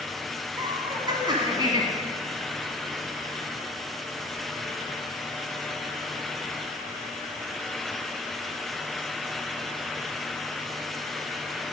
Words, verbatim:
(no speech)